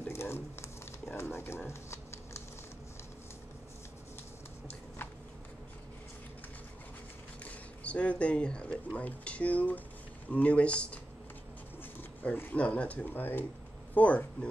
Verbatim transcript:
again. Yeah, I'm not gonna. Okay. So there you have it. My two newest, or no, not two, my four newest.